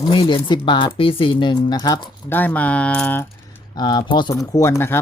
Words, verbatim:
มีเหรียญสิบบาทปีสี่สิบเอ็ดนะครับได้มาอ่าพอสมควรนะครับ